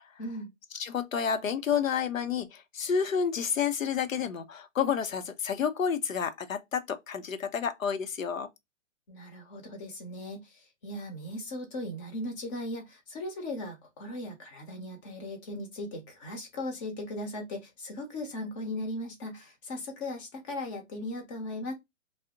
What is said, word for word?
うん。仕事や勉強の合間に数分実践するだけでも午後のさ作業効率が上がったと感じる方が多いですよ。なるほどですね。いや、瞑想と祈りの違いや、それぞれが心や体に与える影響について詳しく教えてくださって、すごく参考になりました。早速明日からやってみようと思います。